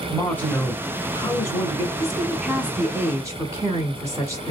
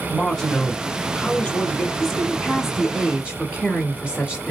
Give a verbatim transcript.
Martineau. College would get this past the age for caring for such things.